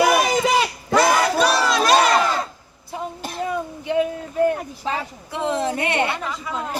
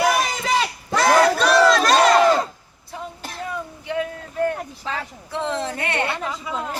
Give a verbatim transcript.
박근혜! 청년 결백 박근혜!